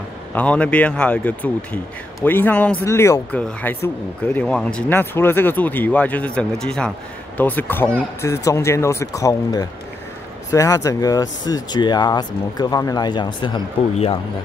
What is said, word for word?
然后那边还有一个柱体，我印象中是六个还是五个，有点忘记。那除了这个柱体以外，就是整个机场都是空，就是中间都是空的，所以它整个视觉啊什么各方面来讲是很不一样的。